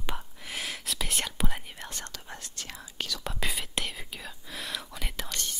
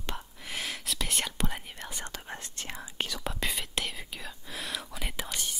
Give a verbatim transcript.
repas spécial pour l'anniversaire de Bastien qu'ils n'ont pas pu fêter vu qu'on était en sixième.